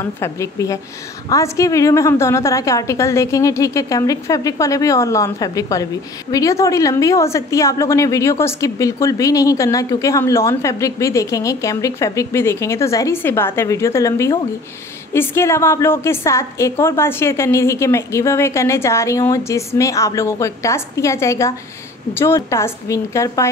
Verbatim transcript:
Fabric भी है। आज की वीडियो में हम दोनों तरह के आर्टिकल देखेंगे, ठीक है, कैमरिक फैब्रिक वाले भी और लॉन फैब्रिक वाले भी। वीडियो थोड़ी लंबी हो सकती है, आप लोगों ने वीडियो को स्किप बिल्कुल भी नहीं करना, क्योंकि हम लॉन फैब्रिक भी देखेंगे, कैमरिक फैब्रिक भी देखेंगे, तो ज़ाहिर सी बात है वीडियो तो लंबी होगी। इसके अलावा आप लोगों के साथ एक और बात शेयर करनी थी कि मैं गिव अवे करने जा रही हूँ, जिसमें आप लोगों को एक टास्क दिया जाएगा। जो टास्क विन कर पाए